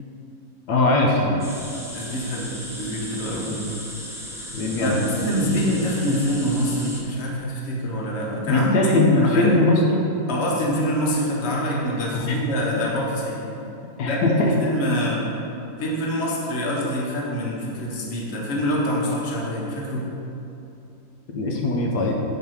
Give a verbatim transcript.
اه عادي. اديتها بمية درجة. لا بيجي. الفيلم فيه متاخد من فيلم مصري، مش عارف تفتكره ولا لا، كان عامل متاخد من فيلم عامل مصري. او قصدي الفيلم المصري بتاع عامل متوفين ده اربعة وتسعين. لا في فيلم في فيلم مصري قصدي خد من فكرة سبيد، ده الفيلم اللي هو بتاع مصطفى شعبان، فاكره؟ اسمه ايه طيب؟